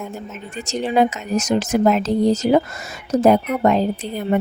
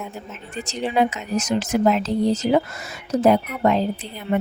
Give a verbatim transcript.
আমাদের বাড়িতে ছিল না, কাজের সোর্সে বাইরে গিয়েছিল। তো দেখো বাইরের দিকে আমাদের